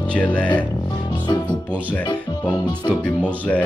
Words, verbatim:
Dzielę słowo Boże, pomóc Tobie może.